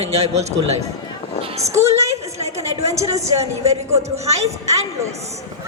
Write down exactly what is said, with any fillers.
enjoyable school life? School life is like an adventurous journey where we go through highs and lows.